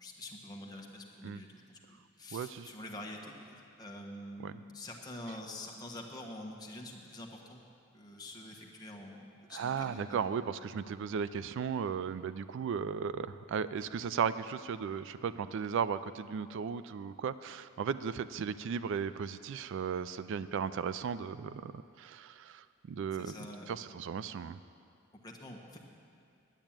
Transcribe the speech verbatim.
je sais pas si on peut vraiment dire espèce pour des mmh. végétaux, je pense que ouais, c'est... suivant les variétés. Euh, ouais. certains, certains apports en oxygène sont plus importants que ceux effectués en oxygène. Ah d'accord, oui, parce que je m'étais posé la question, euh, bah, du coup, euh, est-ce que ça sert à quelque chose, tu vois, de, je sais pas, de planter des arbres à côté d'une autoroute ou quoi? En fait, de fait, si l'équilibre est positif, euh, ça devient hyper intéressant de, de, de faire ces transformations. Hein. Complètement.